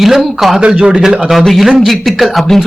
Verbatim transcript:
இளம் காதல் ஜோடிகள், அதாவது இளஞ்சீட்டுக்கள் அப்படின்னு